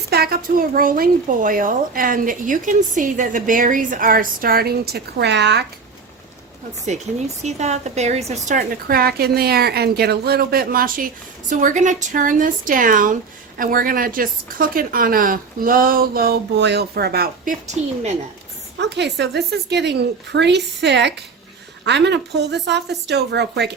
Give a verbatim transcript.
Back up to a rolling boil, and you can see that the berries are starting to crack. Let's see, can you see that? The berries are starting to crack in there and get a little bit mushy. So we're going to turn this down, and we're going to just cook it on a low, low boil for about fifteen minutes. Okay, so this is getting pretty thick. I'm going to pull this off the stove real quick,